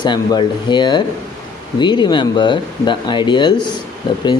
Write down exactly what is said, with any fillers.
assembled. Here we remember the ideals, the principles